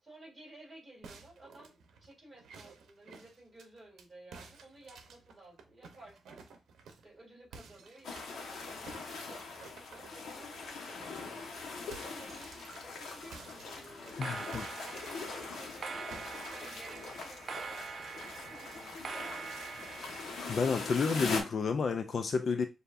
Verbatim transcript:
Sonra geri eve geliyorlar. Adam çekim esnasında, milletin gözü önünde yani. Onu yapması lazım. Yaparsa işte ödülü kazanıyor. Ben hatırlıyorum dediğim programı. Aynen konsept öyle